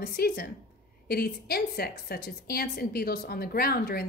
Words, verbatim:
the season. It eats insects such as ants and beetles on the ground during